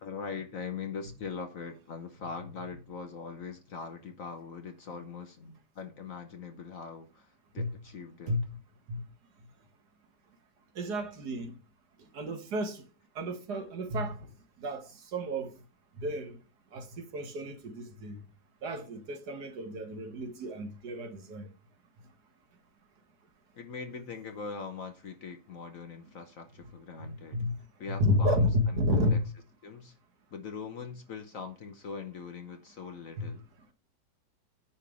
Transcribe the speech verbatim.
Right, I mean the skill of it and the fact that it was always gravity powered, it's almost unimaginable how they achieved it. Exactly, and the first and the fa- and the fact that some of them are still functioning to this day, that's the testament of their durability and clever design. It made me think about how much we take modern infrastructure for granted. We have pumps and complex systems, but the Romans built something so enduring with so little.